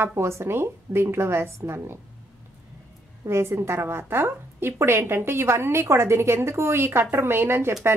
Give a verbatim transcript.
ఆ పూసని దీంట్లో వేస్తున్నాను నేను. వేసిన తర్వాత ఇప్పుడు ఏంటంటే ఇవన్నీ కూడా దీనికి ఎందుకు ఈ కట్టర్ మెయిన్ అని చెప్పాను